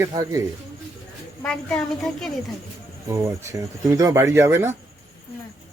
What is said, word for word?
কে থাকে বাড়িতে? আমি থাকি, রে থাকি। ও আচ্ছা, তুমি তোমার বাড়ি যাবে না?